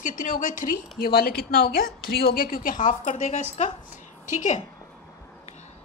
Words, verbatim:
कितने हो गए थ्री, ये वाले कितना हो गया थ्री हो गया क्योंकि हाफ कर देगा इसका, ठीक है।